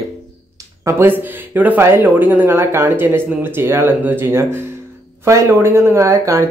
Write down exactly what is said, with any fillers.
അപ്പോൾ ഇവിടെ file loading നിങ്ങളെ കാണിച്ചതിന് ശേഷം നിങ്ങൾ ചെയ്യാനുള്ളത് എന്താണെന്ന് വെച്ച് കഴിഞ്ഞാൽ ഫയൽ ലോഡിംഗ് നിങ്ങളെ കാണിച്ചു